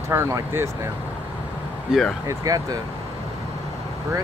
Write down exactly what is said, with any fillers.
turn like this now. Yeah. It's got the